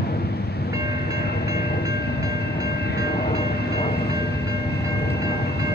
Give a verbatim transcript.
(no speech)